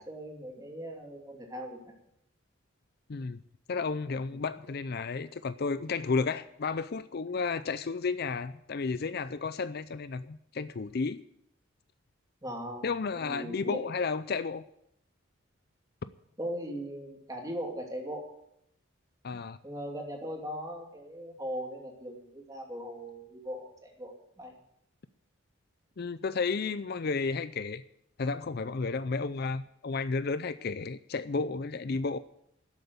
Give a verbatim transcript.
chơi mấy cái ờ, môn thể thao gì cả. Ừ. Chắc là ông thì ông bận cho nên là đấy, chứ còn tôi cũng tranh thủ được ấy, ba mươi phút cũng ờ, chạy xuống dưới nhà, tại vì dưới nhà tôi có sân đấy cho nên là cũng tranh thủ tí. Ờ, Thế ông là thì đi bộ hay là ông chạy bộ? tôi thì cả đi bộ cả chạy bộ. À, Ờ, gần nhà tôi có cái hồ nên là thường đi ra bờ hồ đi bộ chạy bộ bay. ừ, tôi thấy mọi người hay kể, thật ra cũng không phải mọi người đâu, mấy ông à, ông anh lớn lớn hay kể chạy bộ với lại đi bộ